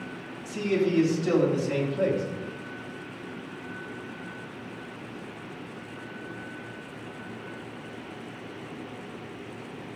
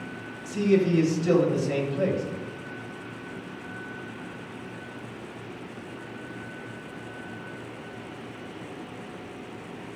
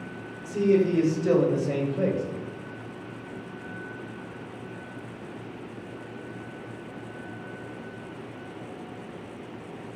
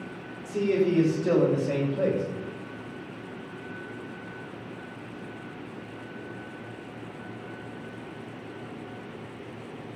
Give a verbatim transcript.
See if he is still in the same place.